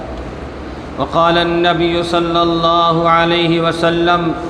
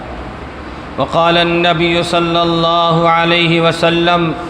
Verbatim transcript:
وقال النبي صلى الله عليه وسلم